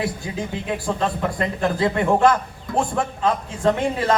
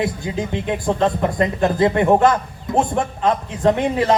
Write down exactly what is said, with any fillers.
GDP के एक सौ दस परसेंट कर्जे पे होगा, उस वक्त आपकी जमीन नीलाम